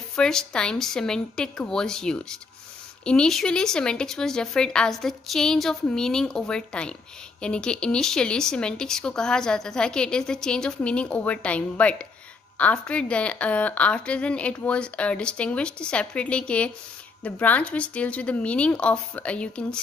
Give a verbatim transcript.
first time semantic was used. Initially, semantics was referred as the change of meaning over time. यानी कि initially semantics को कहा जाता था कि it is the change of meaning over time. But after then, uh, after then it was uh, distinguished separately कि the branch which deals with the meaning of uh, you can